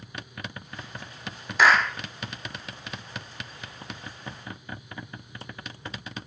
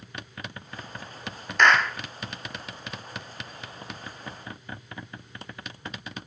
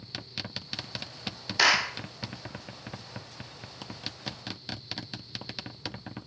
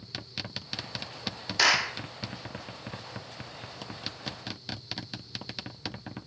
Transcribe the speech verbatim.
(no speech)